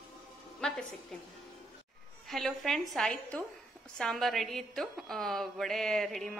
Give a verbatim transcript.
ಮತ್ತೆ ಸಿಗ್ತೀನಿ. Hello friends, ಆಯಿತು, ಸಾಂಬಾರ್ ರೆಡಿ ಇತ್ತು, ವಡೆ ರೆಡಿ